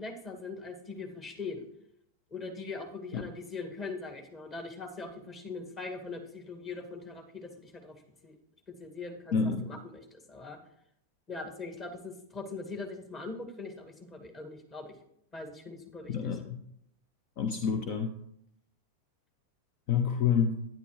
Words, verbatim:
komplexer sind, als die wir verstehen. Oder die wir auch wirklich analysieren können, sage ich mal. Und dadurch hast du ja auch die verschiedenen Zweige von der Psychologie oder von Therapie, dass du dich halt darauf spezialisieren kannst, mhm. was du machen möchtest. Aber ja, deswegen, ich glaube, das ist trotzdem, dass jeder sich das mal anguckt, finde ich, glaube ich, super wichtig. Also nicht, glaube ich, weiß ich, finde ich super wichtig. Ja, absolut, ja. Ja, cool.